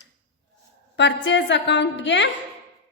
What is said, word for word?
purchase ಅಕೌಂಟ್ಗೆ